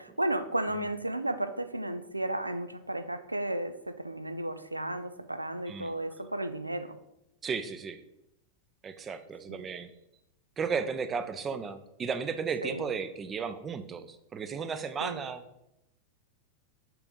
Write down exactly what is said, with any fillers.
Bueno, cuando mencionas la parte financiera, hay muchas parejas que se terminan divorciando, separando y Mm, todo eso por el dinero. sí, sí, sí, exacto, eso también. Creo que depende de cada persona y también depende del tiempo de que llevan juntos, porque si es una semana,